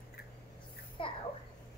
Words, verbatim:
So